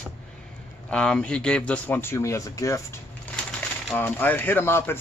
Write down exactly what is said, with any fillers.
Um, he gave this one to me as a gift. Um, I hit him up and